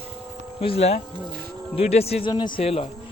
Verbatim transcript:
বুঝলা দুইটা সিজনে সেল হয়